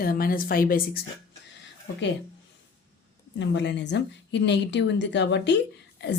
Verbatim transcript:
Minus five by six okay number లైనిజం. ఇది negative ఉంది కాబట్టి